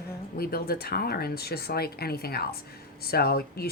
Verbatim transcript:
we build a tolerance just like anything else. So you